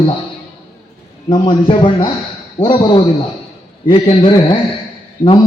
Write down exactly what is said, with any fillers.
ನಮ್ಮ ನಿಜ ಬಣ್ಣ ಹೊರಬರುವುದಿಲ್ಲ, ಏಕೆಂದರೆ ನಮ್ಮ